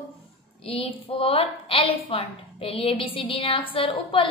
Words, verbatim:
E for elephant. પહેલી A B C D ના અક્ષર ઉપર